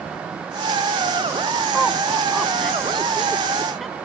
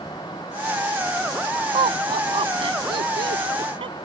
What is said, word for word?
(no speech)